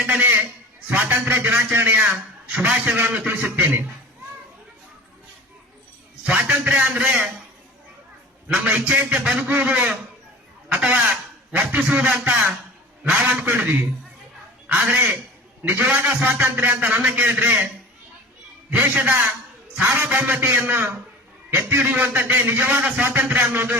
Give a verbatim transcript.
ಸ್ವಾತಂತ್ರ್ಯ ದಿನಾಚರಣೆಯ ಶುಭಾಶಯಗಳನ್ನು ತಿಳಿಸುತ್ತೇನೆ. ಸ್ವಾತಂತ್ರ್ಯ ಅಂದ್ರೆ ನಮ್ಮ ಇಚ್ಛೆಯಂತೆ ಬದುಕುವುದು ಅಥವಾ ವರ್ತಿಸುವುದು ಅಂತ ನಾವು ಅಂದ್ಕೊಂಡಿದೀವಿ. ಆದ್ರೆ ನಿಜವಾದ ಸ್ವಾತಂತ್ರ್ಯ ಅಂತ ನನ್ನ ಕೇಳಿದ್ರೆ ದೇಶದ ಸಾರ್ವಭೌಮತೆಯನ್ನು ಎತ್ತಿ ಹಿಡಿಯುವಂತದ್ದೇ ನಿಜವಾದ ಸ್ವಾತಂತ್ರ್ಯ ಅನ್ನೋದು